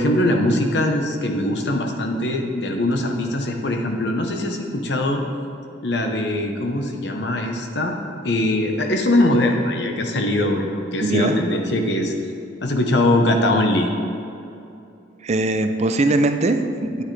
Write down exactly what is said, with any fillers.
Por ejemplo, las músicas que me gustan bastante de algunos artistas es, por ejemplo, no sé si has escuchado la de, ¿cómo se llama esta? Eh, es una moderna ya que ha salido, que ha sido ¿Ya? tendencia, que es, ¿has escuchado Gata Only? Eh, posiblemente